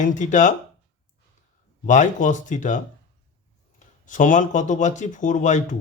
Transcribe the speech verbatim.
sine theta by cos theta সমান কত পাচ্ছি ফোর বাই টু